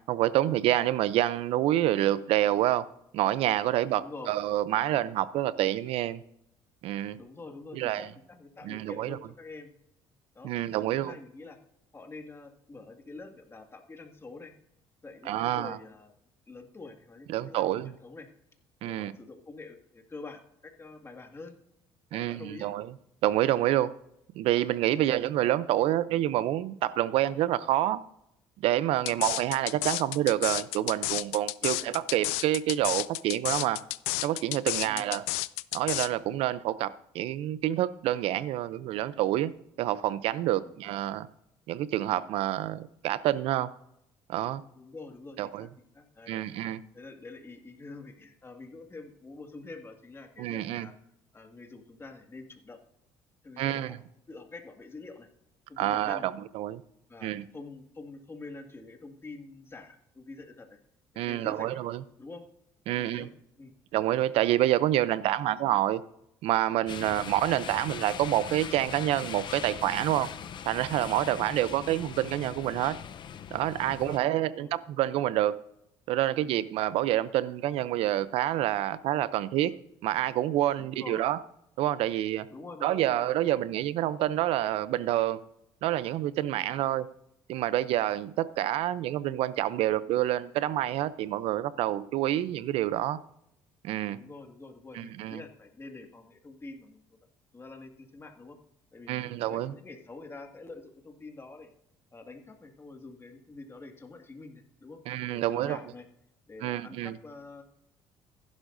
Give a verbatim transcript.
Hông phải tốn thời gian để mà giăng núi rồi lượt đèo, phải hông? Ngồi ở nhà có thể bật, Đúng rồi. ờ, máy lên học rất là tiện cho mấy em. Ừm, Đúng rồi, đúng rồi, với chính lại xác, chính xác, nó tạo điều ừm, đồng kiện ý, tốt đồng cho ý. các em. Đó, Ừm, đồng ý thứ luôn. hai mình nghĩ là họ nên, ơ, mở những cái lớp, kiểu, đào tạo kỹ năng số này, dạy những cái người, À. ờ, lớn tuổi này, hoặc những người Lớn lao động tuổi. truyền thống này, để họ Ừm. sử dụng công nghệ về cơ bản một cách, ơ, bài bản hơn. Đó, Ừm, bạn đồng ý đồng không? ý, đồng ý, đồng ý luôn. Vì mình nghĩ bây giờ những người lớn tuổi á, nếu như mà muốn tập làm quen rất là khó, để mà ngày một, ngày hai là chắc chắn không thể được rồi, tụi mình còn còn chưa thể bắt kịp cái cái độ phát triển của nó mà, nó phát triển theo từng ngày lận. Đó, cho nên là cũng nên phổ cập những kiến thức đơn giản cho những người lớn tuổi á, để họ phòng tránh được, ờ, những cái trường hợp mà cả tin, phải hông? Đó, Đúng rồi, đúng rồi, chính đồng ý. xác, chính xác. Đấy, Ừm, ừm. đấy là đấy là ý ý kiến của mình. Ờ, mình cũng thêm muốn bổ sung thêm đó chính là cái Ừm, việc ừm. mà, ờ, người dùng chúng ta này nên chủ động trong cái việc là Ừm. tự học cách bảo vệ dữ liệu này, thông tin cá À, nhân này, đồng ý, đồng ý. và Ừm. không không không nên lan truyền những cái thông tin giả, thông tin sai sự thật này, từ Ừm, chính đồng ý, danh, đồng ý. đúng không? Ừm, Kiểu, ừm. ừm. Đồng ý, đồng ý, tại vì bây giờ có nhiều nền tảng mạng xã hội, mà mình, ờ, mỗi nền tảng mình lại có một cái trang cá nhân, một cái tài khoản, đúng hông? Thành ra là mỗi tài khoản đều có cái thông tin cá nhân của mình hết. Đó, ai cũng có thể đánh cắp thông tin của mình được, cho nên là cái việc mà bảo vệ thông tin cá nhân bây giờ khá là khá là cần thiết, mà ai cũng quên Đúng đi điều rồi. đó, đúng hông? Tại vì, ờ, Đúng rồi, đúng đó rồi. giờ đó giờ mình nghĩ những cái thông tin đó là bình thường, đó là những thông tin trên mạng thôi, nhưng mà bây giờ tất cả những thông tin quan trọng đều được đưa lên cái đám mây hết thì mọi người mới bắt đầu chú ý những cái điều đó. Ừm. Đúng rồi, đúng rồi, đúng rồi. Ừm, Mình nghĩ ừm. là phải nên đề phòng những cái thông tin mà mình chúng ta chúng ta đăng lên trên trên mạng, đúng không? Tại vì Ừm, đồng sẽ ý. có những kẻ xấu người ta sẽ lợi dụng cái thông tin đó để, ờ, đánh cắp này, xong rồi dùng cái thông tin đó để chống lại chính mình này, đúng không? Ừm, Để đồng ý, lừa đồng đảo ý. này, để Ừm, ăn cắp, ừm. ơ